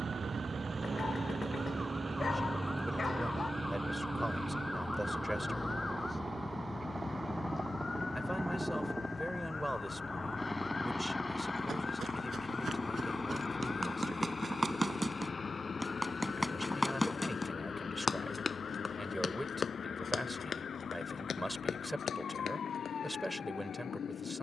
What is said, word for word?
She quitted the room, and Mister Collins now thus addressed her. I find myself very unwell this morning, which I suppose is a gift to me to make it more clear yesterday. There's not anything I can describe, and your wit and vivacity, I think, must be acceptable to her, especially when tempered with the sun.